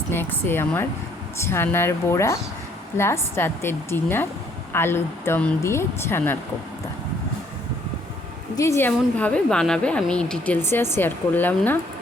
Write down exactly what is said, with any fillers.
স্ন্যাক্সে আমার ছানার বড়া প্লাস রাতের ডিনার আলুর দম দিয়ে ছানার কোপ্তা। যে যেমনভাবে বানাবে আমি ডিটেলসে আর শেয়ার করলাম না।